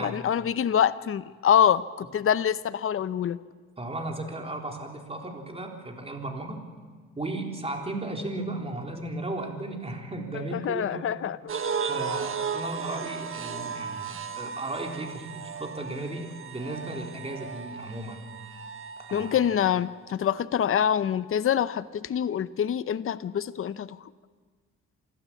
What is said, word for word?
بعدين اول ما بيجي الوقت م- اه كنت ده اللي لسه بحاول اقوله لك. طالما انا اذاكر اربع ساعات دي فلاتر وكده في مجال البرمجه، وساعتين بقى شم بقى، ما هو لازم نروق الدنيا ده ليه كل ده بقى؟ فانا من رايي آه، يعني آه، رايك ايه في في الخطه الجايه دي بالنسبه للاجازه دي عموما؟ آه، ممكن آه، هتبقى خطة رائعة وممتازة لو حطيت لي وقلت لي امتى هتتبسط وامتى هتخرج.